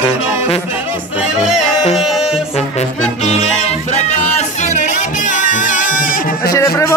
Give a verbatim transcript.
Los celos, el fracaso en el amor.